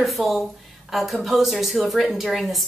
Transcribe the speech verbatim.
wonderful uh, composers who have written during this